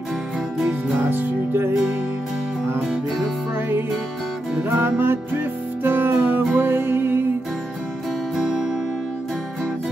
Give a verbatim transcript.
These last few days I've been afraid that I might drift away.